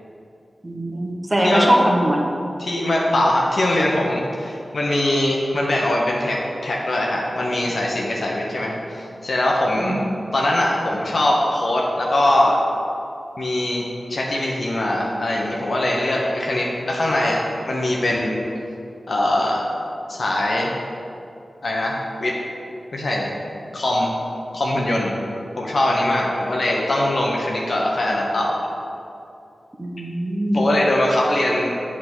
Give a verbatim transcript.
อืมแสดงว่าชอบคำนวณที่ไม่เปล่าฮะที่โรงเรียนผมมันมีมันแบ่งออกเป็นแท็กแท็กด้วยฮะมันมีสายศิลป์กับสายวิทย์ใช่ไหมเสร็จแล้วผมอืมตอนนั้นอ่ะผมชอบโค้ดแล้วก็มี ChatGPT มาอะไรอย่างนี้ผมก็เลยเลือกวิทย์คณิตแล้วข้างในอ่ะมันมีเป็นเอ่อสายอะไรนะวิทย์ไม่ใช่คอมคอมหุ่นยนต์ผมชอบอันนี้มากผมก็เลยต้องลงวิทย์คณิตก่อนแล้วค่อยอันนั้นต่ออืผมก็เลยโดนมบังคับเรียน